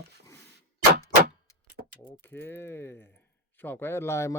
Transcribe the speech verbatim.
โอเคชอบก็แอดไลน์มา